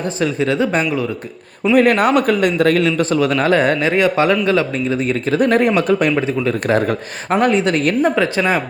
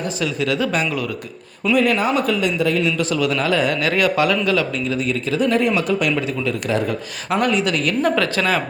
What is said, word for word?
செல்கிறது பெங்களூருக்கு. உண்மையிலே நாமக்கல்லில் இந்த ரயில் நின்று செல்வதனால நிறைய பலன்கள் அப்படிங்கிறது இருக்கிறது, நிறைய மக்கள் பயன்படுத்தி கொண்டு இருக்கிறார்கள். ஆனால் இதில் என்ன பிரச்சனை